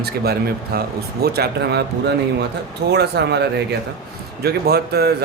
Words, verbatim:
इसके बारे में था, उस वो चैप्टर हमारा पूरा नहीं हुआ था, थोड़ा सा हमारा रह गया था, जो कि बहुत